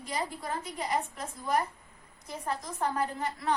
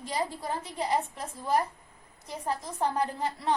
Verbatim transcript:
tiga dikurang tiga S plus dua C satu sama dengan nol.